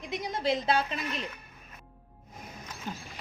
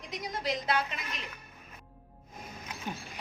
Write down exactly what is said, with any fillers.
ഇതിനൊന്ന് വലുതാക്കണമെങ്കിൽ